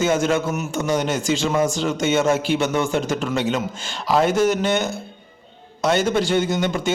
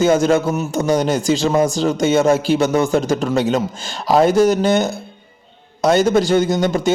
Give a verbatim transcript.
ഹാജരാക്കുന്നതിന് seizure master തയ്യാറാക്കി ബന്ദോബസ്ത് എടുത്തിട്ടുണ്ടെങ്കിലും ആയുധ തന്നെ ആയുധ പരിശോധിക്കുന്നതിന് പ്രത്യേക